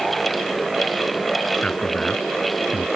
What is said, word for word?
After that,